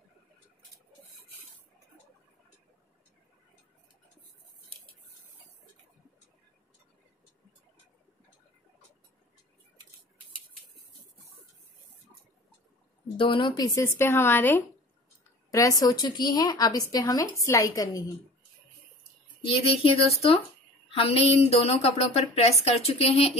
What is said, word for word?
दोनों पीसेस पे हमारे प्रेस हो चुकी है। अब इस पे हमें सिलाई करनी है। ये देखिए दोस्तों, हमने इन दोनों कपड़ों पर प्रेस कर चुके हैं।